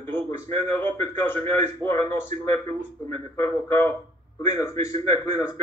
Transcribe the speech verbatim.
drugoj smjeni, ali opet kažem, ja iz Bora nosim lepe uspomene. Prvo kao klinac, mislim ne klinac,